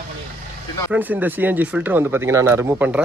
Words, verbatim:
Friends இந்த CNG filter வந்து பார்த்தீங்கன்னா நான் ரிமூவ் பண்ணுறேன்.